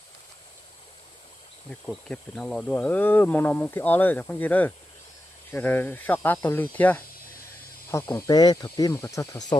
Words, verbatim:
để cuộc kiếp thì nó lò đùa ơ mong nó mong cái oเลยแต่không gì đâu sẽ là sọc á tôi lưu thia họ cũng bé thập pin một cái chất thở sâu